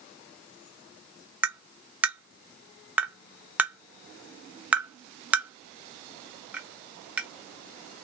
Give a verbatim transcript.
(no speech)